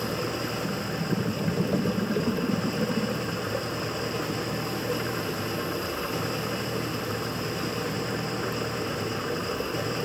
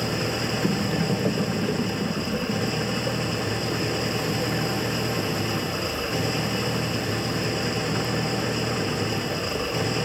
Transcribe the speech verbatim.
(no speech)